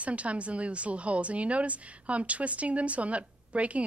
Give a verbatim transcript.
sometimes in these little holes. And you notice how I'm twisting them so I'm not breaking